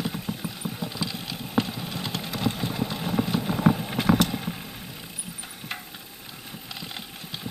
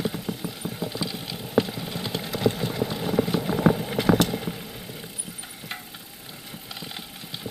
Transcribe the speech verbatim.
(no speech)